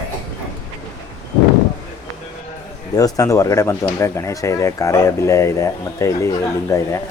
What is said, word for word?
ದೇವಸ್ಥಾನದ ಹೊರಗಡೆ ಬಂತು ಅಂದರೆ ಗಣೇಶ ಇದೆ, ಕಾರೆಯ ಬಿಲ್ಲೆ ಇದೆ, ಮತ್ತು ಇಲ್ಲಿ ಲಿಂಗ ಇದೆ.